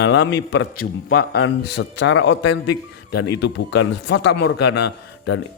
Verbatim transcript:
mengalami perjumpaan secara otentik, dan itu bukan fata morgana, dan